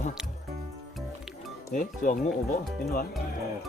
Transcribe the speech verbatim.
Eh, suangu apa? Ini wan.